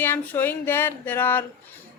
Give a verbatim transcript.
I am showing there there are